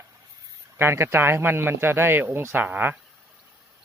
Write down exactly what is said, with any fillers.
การกระจายมันมันจะได้องศา